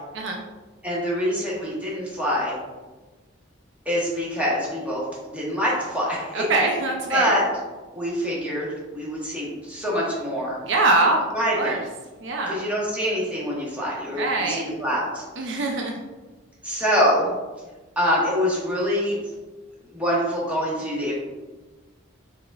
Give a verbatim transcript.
Uh-huh. And the reason we didn't fly is because we both didn't like to fly. Okay, that's fair. But we figured we would see so much more Yeah, of flying, course. Yeah. 'cause you don't see anything when you fly, you you see Right. the clouds. So, um, it was really wonderful going through the